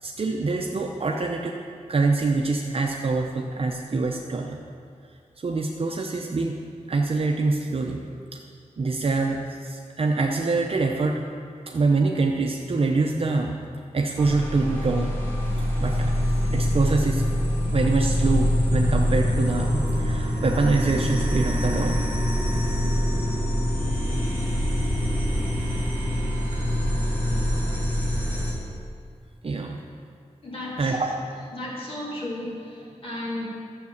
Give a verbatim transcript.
Still, there is no alternative currency which is as powerful as U S dollar. So this process is being accelerating slowly. This has an accelerated effort by many countries to reduce the exposure to dollar, but its process is very much slow when compared to the weaponization speed of the dollar. Yeah, That's and that's so true. And